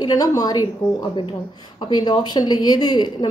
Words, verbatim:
இல்லைன்னா மாறி இருக்கும் அப்படின்றாங்க. அப்போ இந்த ஆப்ஷனில் எது